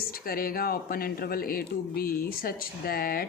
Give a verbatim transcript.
करेगा open interval A to be such that